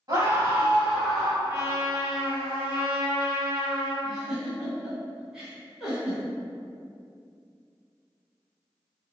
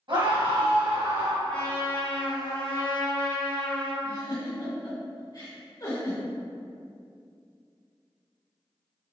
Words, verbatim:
(no speech)